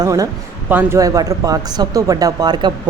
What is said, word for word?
ਹੁਣ ਪੰਜ joy water park ਸਭ ਤੋਂ ਵੱਡਾ ਪਾਰਕ ਹੈ।